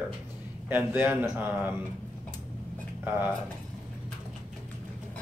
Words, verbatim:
And then um, uh,